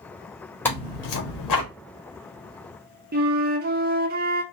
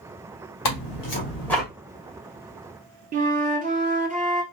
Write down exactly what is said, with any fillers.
(no speech)